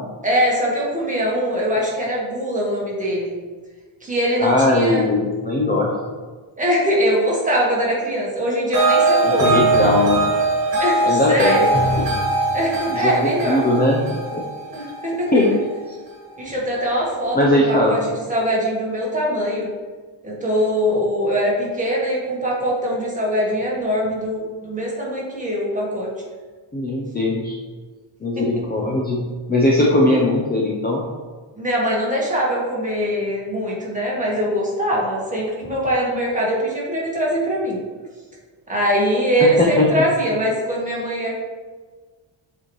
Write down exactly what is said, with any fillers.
É, só que eu comia um, eu acho que era Gula o nome dele, que ele não tinha. Ai, nem gosto. Eu gostava quando era criança. Hoje em dia eu nem sei o Eu peguei gosto. trauma. Ainda bem. Sério? Já É, melhor. futuro, né? Ixi, eu tenho até uma foto Mas de um aí fala. pacote de salgadinho do meu tamanho. Eu tô, eu era pequena e com um pacotão de salgadinho enorme, do, do mesmo tamanho que eu, o pacote. Meu Deus. Misericórdia. Mas aí você comia muito ele, então? Minha mãe não deixava eu comer muito, né? Mas eu gostava. Sempre que meu pai ia no mercado, eu pedia pra ele trazer pra mim. Aí ele sempre trazia, mas quando minha mãe ia